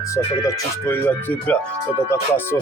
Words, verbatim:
Să da cisco io zebra, să da caso